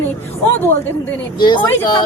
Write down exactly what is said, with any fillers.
ਉਹ ਬੋਲਦੇ ਹੁੰਦੇ ਨੇ ਉਹੀ